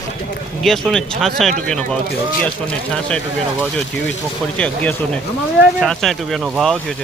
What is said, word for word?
અગિયારસો ને છાસઠ રૂપિયાનો ભાવ થયો. અગિયારસો ને છાસઠ રૂપિયાનો ભાવ થયો. જેવીસ મગફળી છે અગિયારસો ને છાસઠ રૂપિયાનો ભાવ થયો છે.